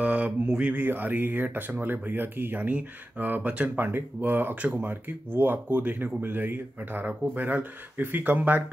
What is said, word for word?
Movie भी आ रही है टशन वाले भैया की, यानी बच्चन पांडे, अक्षय कुमार की, वो आपको देखने को मिल जाएगी अठारह को। बहरहाल इफ़ ही कम बैक